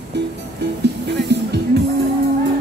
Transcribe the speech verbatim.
(no speech)